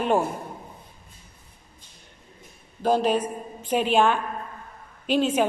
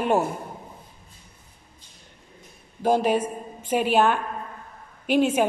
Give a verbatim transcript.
donde sería iniciar